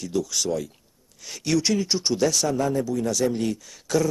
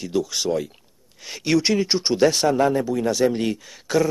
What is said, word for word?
duh svoj. I učinit ću čudesa na nebu i na zemlji, krv